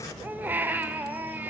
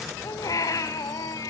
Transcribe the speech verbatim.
(no speech)